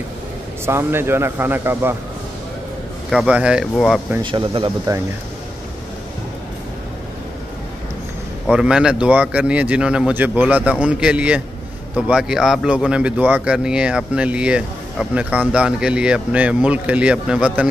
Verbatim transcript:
सामने जो है ना खाना काबा काबा है, वो आपको इंशाल्लाह ताला बताएंगे। और मैंने दुआ करनी है जिन्होंने मुझे बोला था उनके लिए, तो बाकी आप लोगों ने भी दुआ करनी है अपने लिए, अपने ख़ानदान के लिए, अपने मुल्क के लिए, अपने वतन